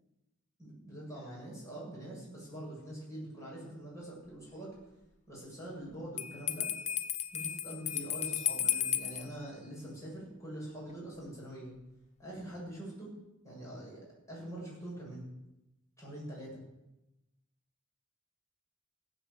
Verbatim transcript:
بتطلع مع ناس اه بناس، بس برضه في ناس كتير بتكون عارفها في المدرسه بتبقوا صحابك، بس بسبب البعد والكلام ده مش بتتقابلوا كتير. اه لسه صحاب، يعني انا لسه مسافر، كل صحابي دول اصلا من ثانويه. اخر حد شفته يعني آه اخر مره شفتهم كان من شهرين ثلاثه.